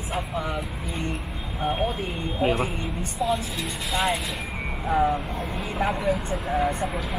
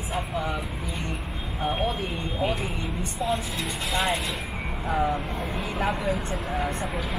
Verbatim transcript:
of uh, the uh, all the all the response we tried, um, we elaborated uh, several times.